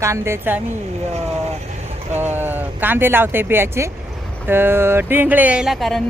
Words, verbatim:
कांद्याचा मी कांदे लावते बियाचे. तर डेंगळे यायला कारण